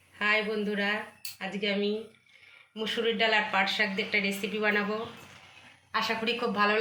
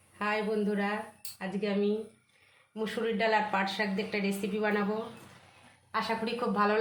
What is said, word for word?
High বন্ধুরা, আজকে আমি মুসুরির ডাল আর পাট শাক দিয়ে একটা রেসিপি বানাবো। আশা করি খুব ভালো